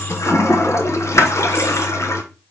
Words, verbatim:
(no speech)